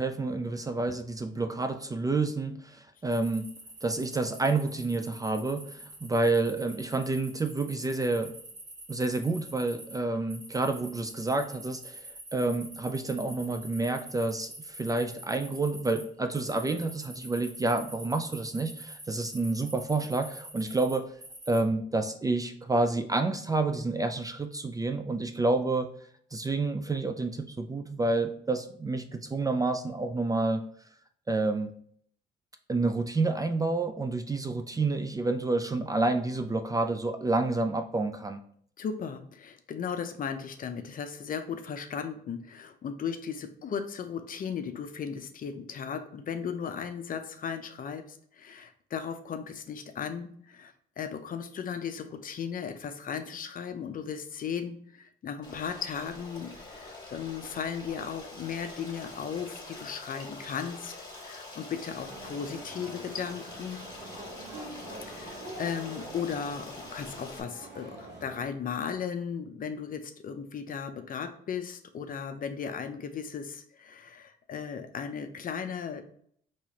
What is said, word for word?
helfen, in gewisser Weise diese Blockade zu lösen, ähm, dass ich das einroutiniert habe, weil ähm, ich fand den Tipp wirklich sehr, sehr, sehr, sehr gut, weil ähm, gerade wo du das gesagt hattest, ähm, habe ich dann auch nochmal gemerkt, dass vielleicht ein Grund, weil als du das erwähnt hattest, hatte ich überlegt, ja, warum machst du das nicht? Das ist ein super Vorschlag und ich glaube, ähm, dass ich quasi Angst habe, diesen ersten Schritt zu gehen und ich glaube, deswegen finde ich auch den Tipp so gut, weil das mich gezwungenermaßen auch nochmal ähm, in eine Routine einbaue und durch diese Routine ich eventuell schon allein diese Blockade so langsam abbauen kann. Super, genau das meinte ich damit. Das hast du sehr gut verstanden. Und durch diese kurze Routine, die du findest jeden Tag, und wenn du nur einen Satz reinschreibst, darauf kommt es nicht an, äh, bekommst du dann diese Routine, etwas reinzuschreiben und du wirst sehen, nach ein paar Tagen ähm, fallen dir auch mehr Dinge auf, die du schreiben kannst und bitte auch positive Gedanken. Ähm, oder du kannst auch was äh, da rein malen, wenn du jetzt irgendwie da begabt bist oder wenn dir ein gewisses, äh, eine kleine